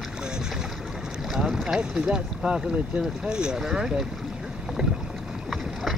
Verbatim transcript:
Um, actually, that's part of the genitalia, I suspect. Right?